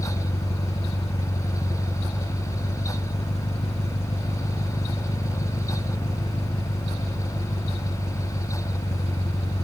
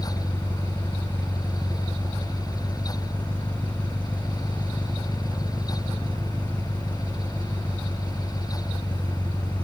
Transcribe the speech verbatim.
(no speech)